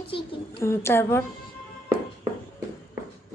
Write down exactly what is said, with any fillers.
তারপর